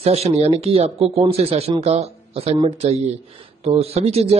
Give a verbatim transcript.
Session, यानी कि आपको कौन से सेशन का असाइनमेंट चाहिए। तो सभी चीजें